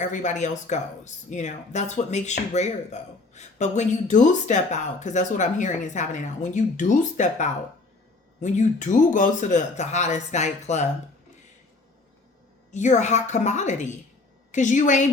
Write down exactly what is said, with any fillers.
everybody else goes. You know, that's what makes you rare though. But when you do step out, because that's what I'm hearing is happening now. When you do step out, when you do go to the, the hottest nightclub, you're a hot commodity because you ain't